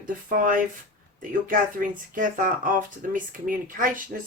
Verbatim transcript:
the five that you're gathering together after the miscommunication has